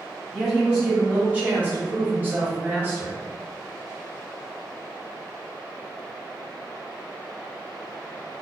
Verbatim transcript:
Yet he was given little chance to prove himself a master.